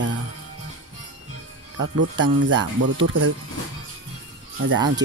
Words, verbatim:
các nút tăng giảm Bluetooth các thứ. Bây giờ em chỉ